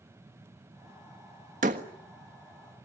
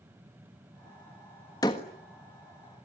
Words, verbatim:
(no speech)